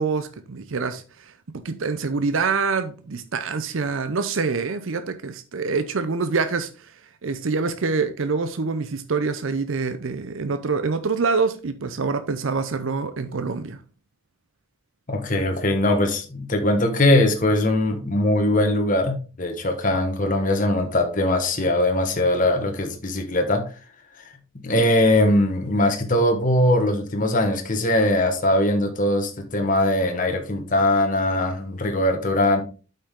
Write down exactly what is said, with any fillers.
que me dijeras un poquito en seguridad, distancia, no sé, ¿eh? Fíjate que este, he hecho algunos viajes, este, ya ves que, que luego subo mis historias ahí de, de, en, otro, en otros lados y pues ahora pensaba hacerlo en Colombia. Ok, ok, no, pues te cuento que Esco es un muy buen lugar. De hecho, acá en Colombia se monta demasiado, demasiado la- lo que es bicicleta. Eh, más que todo por los últimos años que se ha estado viendo todo este tema de Nairo Quintana, Rigoberto Urán.